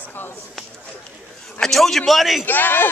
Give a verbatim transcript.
I, I mean, told you, buddy! Yeah.